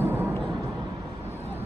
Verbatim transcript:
(no speech)